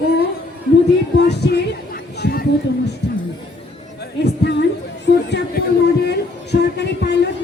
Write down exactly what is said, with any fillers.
ও মুদিত বর্ষের শপথ অনুষ্ঠান স্থান কোটচাঁদপুর মডেল সরকারি পাইলট